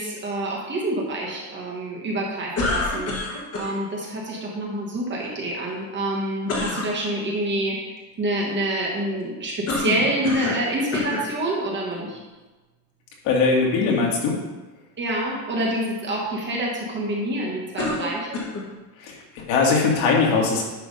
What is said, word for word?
äh, auf diesen Bereich, ähm, übergreifen lassen. Ähm, das hört sich doch nach 'ner super Idee an. Ähm, hast du da schon irgendwie 'ne 'ne 'n speziellen, äh, Inspiration oder noch nicht? Bei der Immobilie meinst du? Ja, oder dieses auch die Felder zu kombinieren, die zwei Bereiche? Ja, also ich finde Tiny Houses